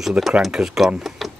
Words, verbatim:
So the crank has gone